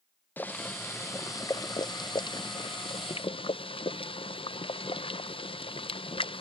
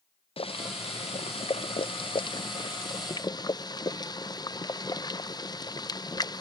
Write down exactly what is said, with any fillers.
(no speech)